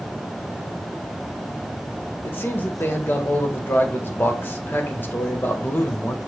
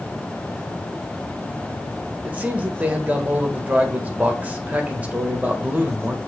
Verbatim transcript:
It seems that they had got hold of the dry goods box packing story about balloons, weren't